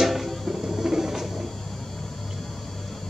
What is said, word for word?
(no speech)